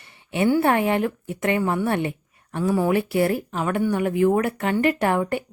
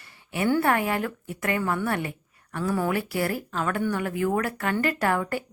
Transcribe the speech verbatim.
എന്തായാലും ഇത്രയും വന്നതല്ലേ, അങ്ങ് മോളിൽ കയറി അവിടെ നിന്നുള്ള വ്യൂടെ കണ്ടിട്ടാവട്ടെ